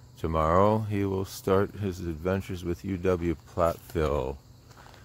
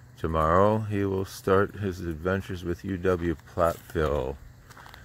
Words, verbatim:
Tomorrow he will start his adventures with U W Platteville.